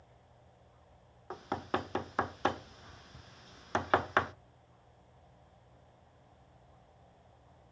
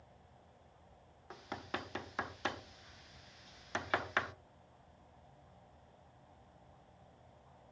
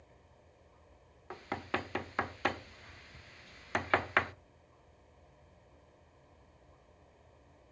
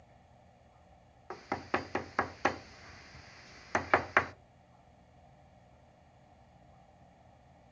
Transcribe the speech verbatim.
(no speech)